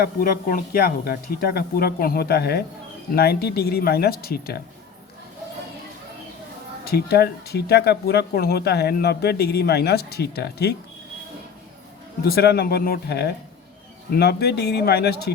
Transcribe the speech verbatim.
का पूरक कोण क्या होगा? थीटा का पूरक कोण होता है नब्बे degree minus theta. Theta theta का पूरक कोण होता है नब्बे डिग्री माइनस थीटा। ठीक, दूसरा नंबर नोट है नब्बे डिग्री माइनस थीटा